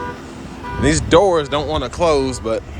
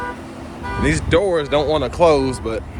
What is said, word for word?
These doors don't want to close, but